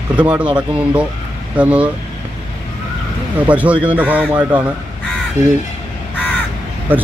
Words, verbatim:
കൃത്യമായിട്ട് നടക്കുന്നുണ്ടോ എന്നത് പരിശോധിക്കുന്നതിൻ്റെ ഭാഗമായിട്ടാണ് ഈ